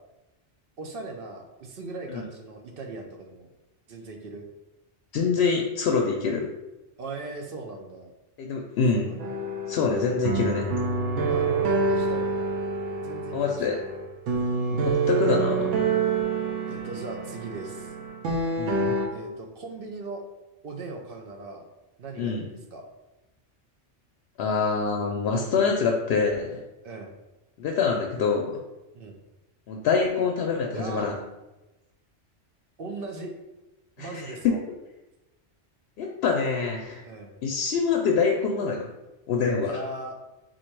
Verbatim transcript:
おしゃれな薄暗いうん。感じのイタリアンとかでも全然いける？全然ソロでいける。あ、ええー、そうなんだ。え、でも、うん。そうね、全然いけるね。あ、俺も行きたいな。全然あ、マジで。行けそう。全くだな。えっと、じゃあ次です。うん。えっと、コンビニのおでんを買うなら何がいいでうん。すか？あー、マストのやつがあって、うん。ベタなんだけど、うん。もう大根を食べないといや始まらん。ー、同じ。マジでそやっぱね、う。うん。一周回って大根なのよ。おでんいは。や